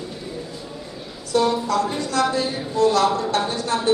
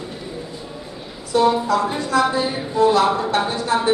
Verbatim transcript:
So completion of the completion of the